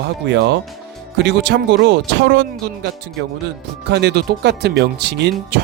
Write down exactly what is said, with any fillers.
하고요. 그리고 참고로 철원군 같은 경우는 북한에도 똑같은 명칭인